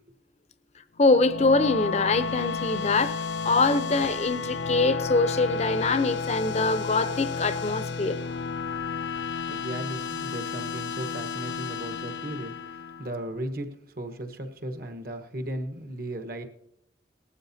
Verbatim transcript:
Oh, Victorian era, I can see that. All the intricate social dynamics and the gothic atmosphere. Exactly. There's something so fascinating about the period. The rigid social structures and the hidden le- light.